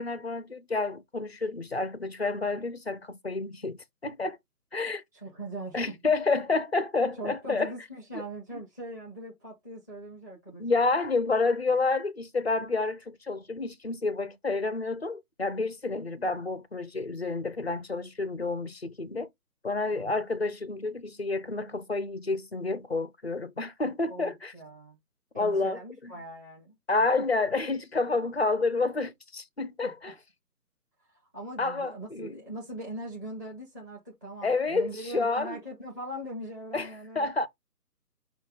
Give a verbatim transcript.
Onlar bana diyor ki ya konuşuyordum işte arkadaş ben bana diyor ki sen kafayı mı yedin? Çok acayip. Çok da dürüstmüş yani. Çok şey yani direkt pat diye söylemiş arkadaşım. Yani bana diyorlardı ki işte ben bir ara çok çalışıyorum. Hiç kimseye vakit ayıramıyordum. Ya bir senedir ben bu proje üzerinde falan çalışıyorum yoğun bir şekilde. Bana arkadaşım diyordu ki işte yakında kafayı yiyeceksin diye korkuyorum. Of ya. Vallahi. Endişelenmiş bayağı yani. Aynen. Hiç kafamı kaldırmadığım için. Ama, Ama nasıl nasıl bir enerji gönderdiysen artık tamam. Evet şu an merak etme falan demiş yani.